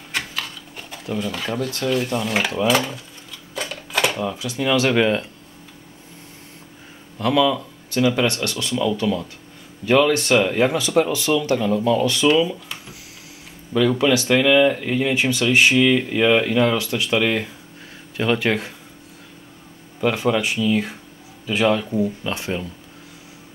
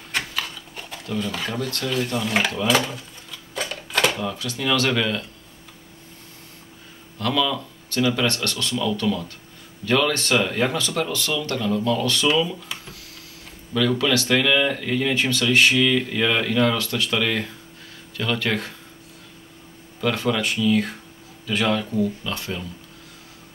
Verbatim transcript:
Otevřeme krabici, vytáhneme to ven. Tak, přesný název je Hama Cinepress S osm Automat. Dělali se jak na Super osm, tak na Normal osm. Byly úplně stejné, jediné čím se liší je jiná rozteč tady těchto perforačních držáků na film.